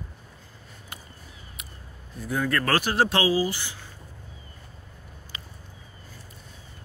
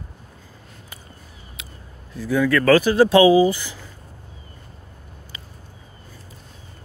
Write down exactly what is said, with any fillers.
He's going to get both of the poles.